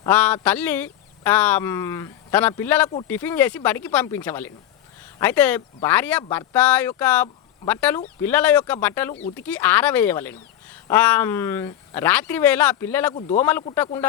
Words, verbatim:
తల్లి తన పిల్లలకు టిఫిన్ చేసి బడికి పంపించవలెను. అయితే భార్య భర్త యొక్క బట్టలు పిల్లల యొక్క బట్టలు ఉతికి ఆరవేయవలెను. రాత్రి వేళ పిల్లలకు దోమలు కుట్టకుండా